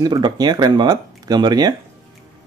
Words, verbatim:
Ini produknya keren banget, gambarnya.